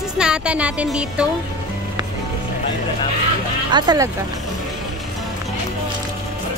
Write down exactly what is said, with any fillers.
Na ata natin dito. Ah, talaga.